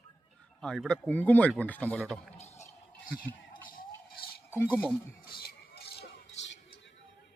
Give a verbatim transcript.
ആ ഇവിടെ കുങ്കുമം ഇരിപ്പുണ്ട് ഇഷ്ടം പോലെ കേട്ടോ. കുങ്കുമം